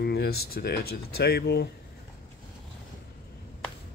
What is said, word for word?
Bring this to the edge of the table.